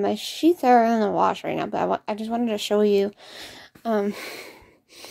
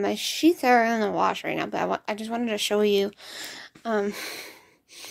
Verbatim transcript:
My sheets are in the wash right now, but I, I just wanted to show you, um,